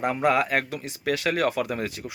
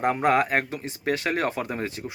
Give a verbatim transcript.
আমরা একদম specially offer দামে দিচ্ছি। খুব